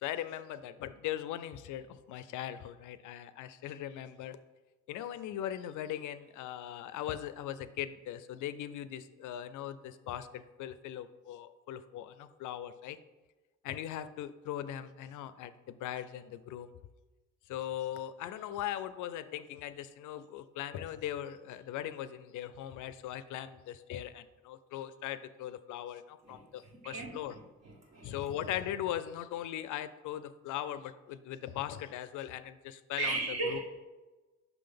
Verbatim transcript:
So I remember that. But there's one incident of my childhood, right? I, I still remember. You know, when you are in the wedding and uh, I was I was a kid, uh, so they give you this, uh, you know, this basket full full of uh, full of uh, you know, flowers, right? And you have to throw them, you know, at the brides and the groom. So I don't know why. What was I thinking? I just, you know, go climb. You know, they were uh, the wedding was in their home, right? So I climbed the stair and, you know, throw started to throw the flower, you know, from the first floor. So what I did was, not only I throw the flower, but with, with the basket as well, and it just fell on the groom.